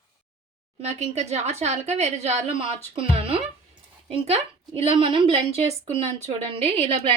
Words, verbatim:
నాకు ఇంకా జార్ చాలక వేరే జార్లో మార్చుకున్నాను. ఇంకా ఇలా మనం బ్లెండ్ చేసుకున్నాను చూడండి. ఇలా బ్లెండ్